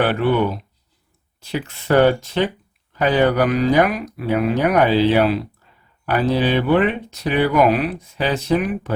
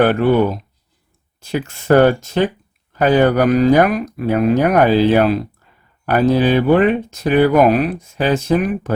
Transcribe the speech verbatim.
루 칙서칙 하여금령 명령할령 안일불 칠십 세신